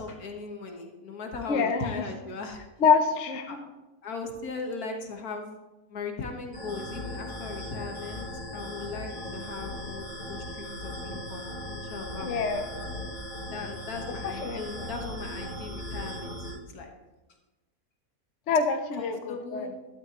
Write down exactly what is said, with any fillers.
of earning money, no matter how retired Yes, you are. that's I, true. I would still like to have my retirement goals. Even after retirement, I would like to have multiple streams of income, inshallah. Yeah, That that's my that's actually ideal. That's good. what my ideal retirement looks like. That's actually a good Comfortable, one.